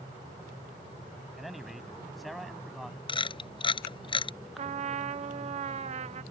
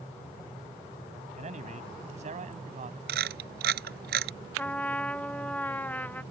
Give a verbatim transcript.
At any rate, Sarah and Scott